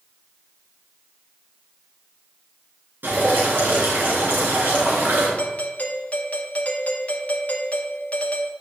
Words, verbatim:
(no speech)